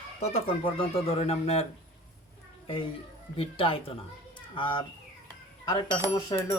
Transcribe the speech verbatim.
ততক্ষণ পর্যন্ত ধরেন আপনার এই বিটটা আইতো না। আর আরেকটা সমস্যা হলো